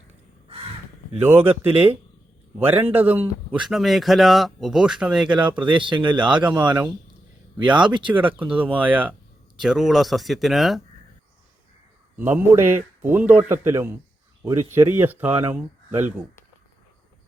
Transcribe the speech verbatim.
ലോകത്തിലെ വരണ്ടതും ഉഷ്ണമേഖല ഉപോഷ്ണമേഖലാ പ്രദേശങ്ങളിൽ ആകമാനം വ്യാപിച്ചു കിടക്കുന്നതുമായ ചെറുള സസ്യത്തിന് നമ്മുടെ പൂന്തോട്ടത്തിലും ഒരു ചെറിയ സ്ഥാനം നൽകൂ.